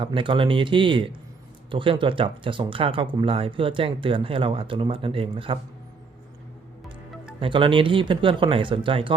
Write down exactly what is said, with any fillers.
ในกรณีที่ตัวเครื่องตรวจจับจะส่งค่าเข้ากลุ่มไลน์เพื่อแจ้งเตือนให้เราอัตโนมัตินั่นเองนะครับในกรณีที่เพื่อนๆคนไหนสนใจก็